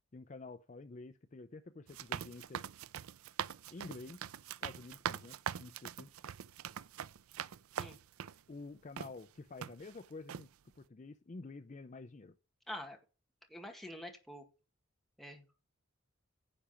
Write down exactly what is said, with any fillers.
Tem um canal que fala inglês, que tem oitenta por cento de audiência em inglês, Estados Unidos, por exemplo. O canal que faz a mesma coisa que o português, em inglês, ganha mais dinheiro. Ah, eu imagino, né? Tipo, é...